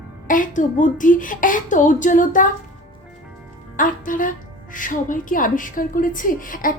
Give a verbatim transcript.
এত বুদ্ধি, এত উজ্জ্বলতা, আর তারা সবাইকে আবিষ্কার করেছে এক